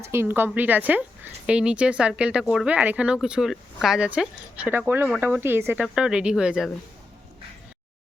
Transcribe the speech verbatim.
Incomplete আছে, এই নিচের সার্কেলটা করবে আর এখানেও কিছু কাজ আছে, সেটা করলে মোটামুটি এই সেট আপটাও রেডি হয়ে যাবে।